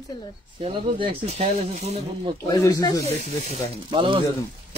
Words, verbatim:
seller seller তো দেখছিস খেয়াল আছে শুনে কোন মত ভালোবাসা